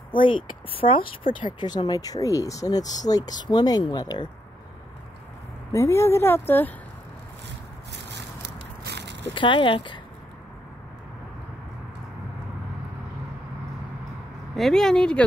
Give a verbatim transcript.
like, frost protectors on my trees, and it's, like, swimming weather. Maybe I'll get out the, the kayak. Maybe I need to go